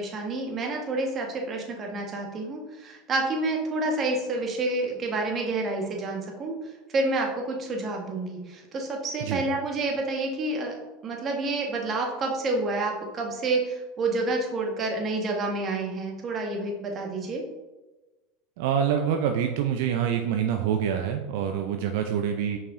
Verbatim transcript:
परेशानी, मैं ना थोड़े-से आपसे प्रश्न करना चाहती हूँ, ताकि मैं थोड़ा-सा इस विषय के बारे में गहराई से जान सकूँ, फिर मैं आपको कुछ सुझाव दूँगी। तो सबसे जी। पहले आप मुझे ये बताइए कि अ, मतलब ये बदलाव कब से हुआ है? आप कब से वो जगह छोड़कर नई जगह में आए हैं? थोड़ा ये भी बता दीजिए। अ, लगभग अभी तो मुझे यहाँ एक महीना हो गया है और वो जगह छोड़े भी